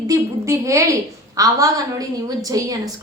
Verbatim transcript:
ಬುದ್ಧಿ ಬುದ್ಧಿ ಹೇಳಿ ಆವಾಗ ನೋಡಿ ನೀವು ಜೈ ಅನ್ನಿಸ್ಕೊಳ್ಳಿ.